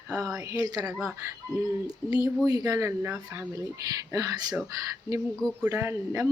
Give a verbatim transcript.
ಹೇಳ್ತಾರಲ್ವ, ನೀವು ಈಗ ನನ್ನ ಫ್ಯಾಮಿಲಿ, ಸೊ ನಿಮಗೂ ಕೂಡ ನಮ್ಮ